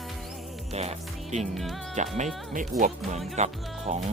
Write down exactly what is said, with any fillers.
แต่กิ่งจะไม่ไม่อวบเหมือนกับของ